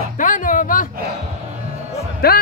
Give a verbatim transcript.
Turn over. Turn